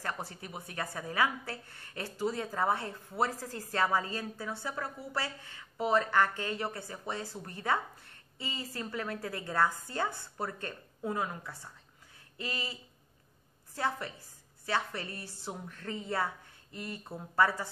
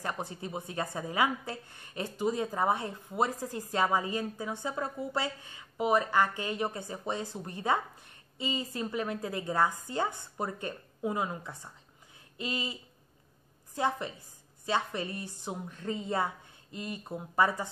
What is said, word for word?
sea positivo, siga hacia adelante, estudie, trabaje, esfuércese y sea valiente. No se preocupe por aquello que se fue de su vida y simplemente dé gracias porque uno nunca sabe. Y sea feliz, sea feliz, sonría y comparta